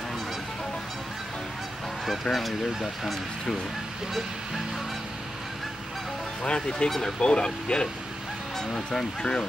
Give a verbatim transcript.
So apparently they're Dutch hunters too. Why aren't they taking their boat out to get it? Well, it's on the trail.